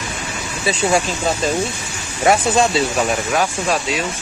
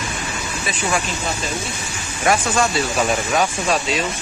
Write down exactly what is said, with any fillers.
Muita chuva aqui em Crateús. Graças a Deus, galera. Graças a Deus.